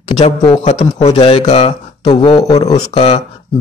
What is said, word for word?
कि जब वो ख़त्म हो जाएगा तो वो और उसका